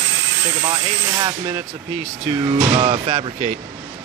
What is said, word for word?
Take about eight and a half minutes a piece to uh, fabricate.